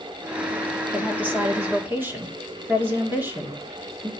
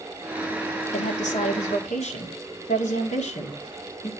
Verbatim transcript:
But not decided his vocation. What is his ambition?